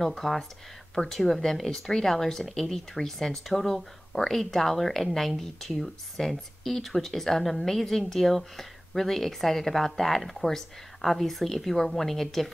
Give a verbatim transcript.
cost for two of them is three dollars and eighty-three cents total, or a dollar and ninety-two cents each, which is an amazing deal. Really excited about that. Of course, obviously, if you are wanting a different